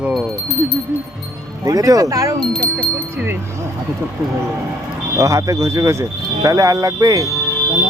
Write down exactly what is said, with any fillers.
দেখেছো দারুণ চকচক করছে রে হাতে চকচক হয়ে যাবে ও হাতে ঘষে ঘষে তাহলে আর লাগবে